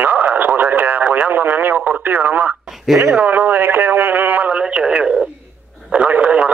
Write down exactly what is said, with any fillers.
No, pues es que apoyando a mi amigo por ti nomás. Eh, sí, no, no, es que es un mala leche. Eh, no, no